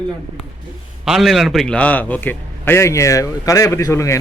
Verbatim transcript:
ஆன்லைனில் அனுப்புறீங்களா? ஓகே ஐயா, இங்கே கடையை பற்றி சொல்லுங்கள்.